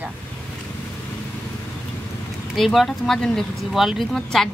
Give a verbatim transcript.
এই বড়াটা তোমার জন্য রেখেছি অলরেডি তোমার চার